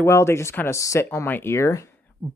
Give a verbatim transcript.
well, they just kind of sit on my ear.